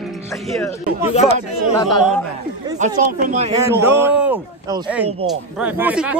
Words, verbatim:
Yeah. You got that full ball, man. I saw him from my angle. That was full ball. Right,